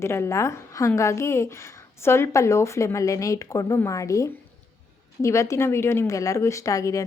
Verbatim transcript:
ಇರಲ್ಲ, ಹಾಗಾಗಿ ಸ್ವಲ್ಪ ಲೋ ಫ್ಲೇಮಲ್ಲೇ ಇಟ್ಕೊಂಡು ಮಾಡಿ. ಇವತ್ತಿನ ವಿಡಿಯೋ ನಿಮ್ಗೆಲ್ಲರಿಗೂ ಇಷ್ಟ ಆಗಿದೆ